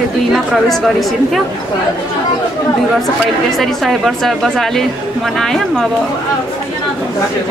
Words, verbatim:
दुईमा प्रवेश गरिसिन्थ्यो दुई वर्ष पहिले त्यसरी सय वर्ष बजारले मनायौँ अब